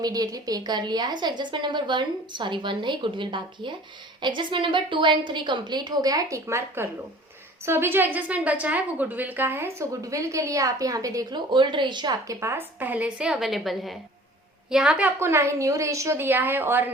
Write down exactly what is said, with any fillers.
Immediately पे कर लिया है। So adjustment number one, sorry one नहीं, गुडविल बाकी है। Adjustment number two and three complete हो गया है, टिक मार्क कर लो। सो so, अभी जो एडजस्टमेंट बचा है वो गुडविल का है। सो so, गुडविल के लिए आप यहाँ पे देख लो, ओल्ड रेशियो आपके पास पहले से अवेलेबल है। यहाँ पे आपको ना ही न्यू रेशियो दिया है और